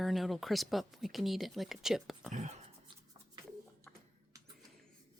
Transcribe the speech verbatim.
And it'll crisp up. We can eat it like a chip. Yeah.